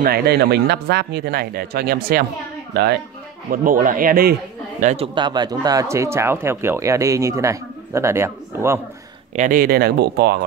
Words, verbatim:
Này đây là mình lắp ráp như thế này để cho anh em xem. Đấy, một bộ là e đê. Đấy, chúng ta và chúng ta chế cháo theo kiểu e đê như thế này, rất là đẹp đúng không? e đê đây là cái bộ cò của